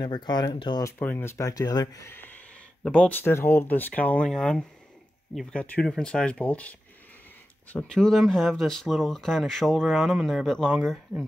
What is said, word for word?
Never caught it until I was putting this back together. The bolts that hold this cowling on, you've got two different size bolts. So two of them have this little kind of shoulder on them, and they're a bit longer. And